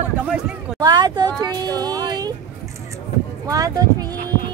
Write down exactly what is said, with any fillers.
One, two, three. One, two, three.